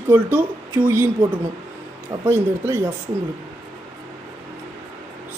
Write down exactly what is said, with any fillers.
equal to Q E ன்னு போட்டுக்கணும். அப்போ இந்த இடத்துல F உங்களுக்கு